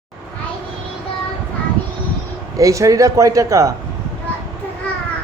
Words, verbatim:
এই শাড়িটা কয় টাকা?